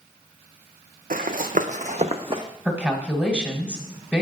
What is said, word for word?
For calculations,